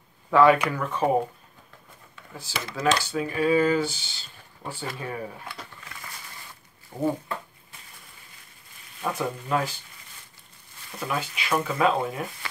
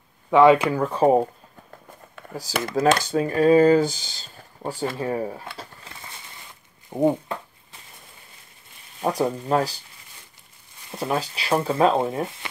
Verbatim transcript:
that I can recall. Let's see, the next thing is... what's in here? Ooh. That's a nice... that's a nice chunk of metal in here.